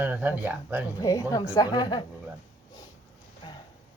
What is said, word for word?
ท่านอยากท่านอยู่มันคือบ่รู้